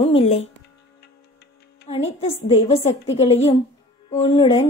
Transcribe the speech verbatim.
இல்லை. அனைத்து தெய்வ சக்திகளையும் உன்னுடன்